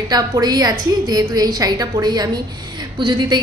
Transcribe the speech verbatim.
এটা পরেই আছি, যেহেতু এই শাড়িটা পরেই আমি পুজো দিতে